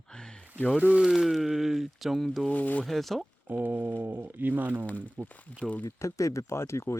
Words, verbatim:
열흘 정도 해서 어 이만 원 저기 택배비 빠지고